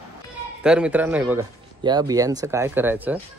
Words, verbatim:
तर मित्रांनो हे बघा, या बियांचं काय करायचं